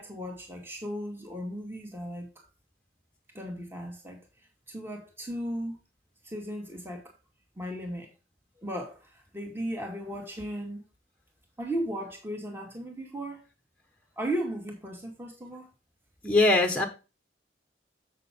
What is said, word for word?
to watch like shows or movies that are like gonna be fast. Like two up two seasons is like my limit. But lately I've been watching. Have you watched Grey's Anatomy before? Are you a movie person first of all? Yes,